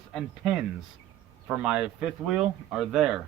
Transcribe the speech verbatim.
and pins for my fifth wheel are there.